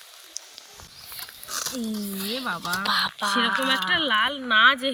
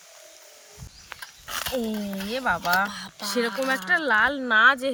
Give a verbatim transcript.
বাবা সেরকম একটা লাল না যে